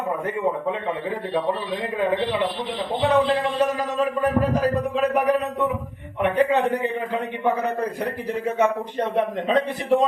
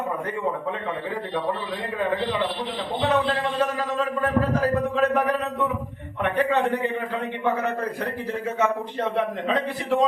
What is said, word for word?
Para que clase de que